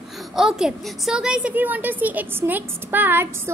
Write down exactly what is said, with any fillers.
Okay, so guys, if you want to see its next part, so